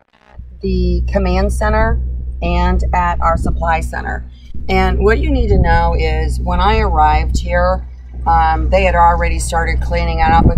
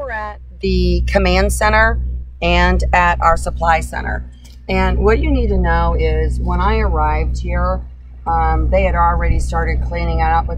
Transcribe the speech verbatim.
We're at the command center and at our supply center. And what you need to know is when I arrived here, um, they had already started cleaning out with